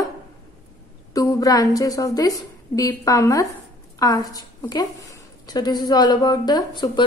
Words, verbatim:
two branches of this deep palmar arch. Okay, so this is all about the super